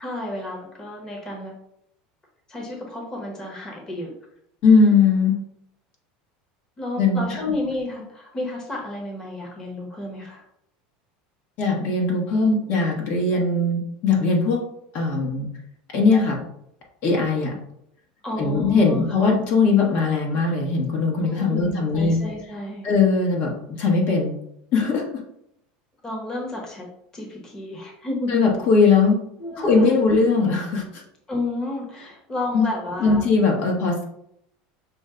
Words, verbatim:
ใช่ เวลามันก็ในการแบบ ใช้ชีวิตกับครอบครัวมันจะหายไปเยอะ อืม แล้ว แล้วช่วงนี้มี ท มีทักษะอะไรใหม่ ๆ อยากเรียนรู้เพิ่มไหมคะ? อยากเรียนรู้เพิ่ม อยากเรียน อยากเรียนพวก เอ่อ ไอ้เนี่ยค่ะ เอไออะ อ๋อ เห็น เห็น เพคราะ่ว่าะ ช่วงนี้แบบมาแรงมากเลย เห็นคนนู้นคนนี้เขาทำนู่นทำนี่ ใช่ เออ ๆ ๆ แต่แบบใช้ไม่เป็น ลองเริ่มจาก ChatGPT คือแบบคุยแล้วคุยไม่รู้เรื่อง อะ อืม ลองอืม แบบว่า บางทีแบบ เออ พอ ส